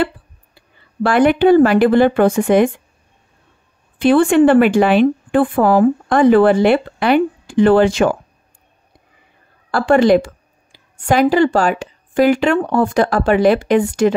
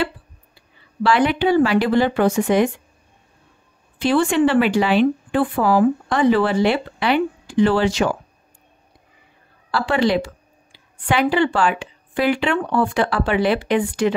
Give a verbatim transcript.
Bilateral mandibular processes fuse in the midline to form a lower lip and lower jaw. Upper lip. Central part, philtrum of the upper lip is derived